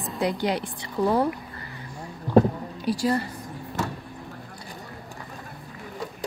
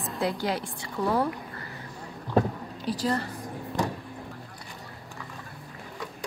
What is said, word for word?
Dagi istiqlol. Iyice